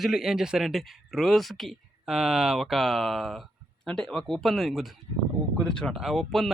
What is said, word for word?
ప్రజలు ఏం చేస్తారంటే రోజుకి ఒక అంటే ఒక ఒప్పందం కుదుర్చుకున్నట్టు ఆ ఒప్పందం